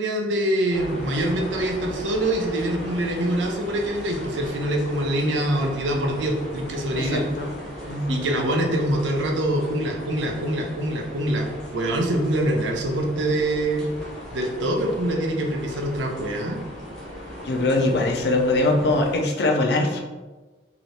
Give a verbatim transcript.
de mayormente vaya a estar solo, y si te viene un enemigo lazo, por ejemplo, y pues al final es como la línea olvidada por Dios, el que sobrevive. Y que la buena esté como todo el rato jungla, jungla, jungla, jungla, jungla. Weón, si el jungla no es el soporte de, del todo, pero el jungla tiene que precisar otra weá. Yo creo que igual eso lo podemos como extrapolar.